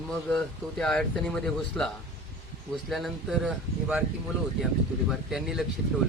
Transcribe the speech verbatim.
मग तो त्या अडचणीमध्ये घुसला. घुसल्यानंतर ही बारकी मुलं होती आमची थोडीफार, त्यांनी लक्ष ठेवलं.